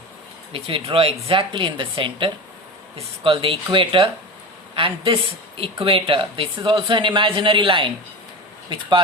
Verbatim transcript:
which we draw exactly in the center. This is called the equator, and this equator, this is also an imaginary line which passes